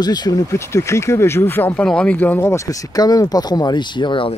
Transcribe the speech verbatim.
Sur une petite crique, mais je vais vous faire un panoramique de l'endroit parce que c'est quand même pas trop mal ici, regardez.